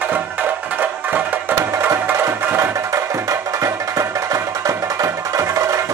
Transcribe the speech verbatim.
(no speech)